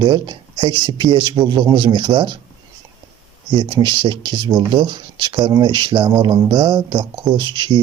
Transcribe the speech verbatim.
dört eksi pH bulduğumuz miktar yetmiş sekiz bulduk. Çıkarma işlemi olanda dokuz